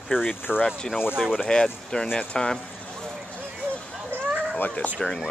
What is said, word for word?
period correct, you know, what they would have had during that time. I like that steering wheel.